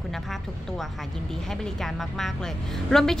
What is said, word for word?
คุณภาพทุกตัวค่ะยินดีให้บริการมากๆเลยรวมไป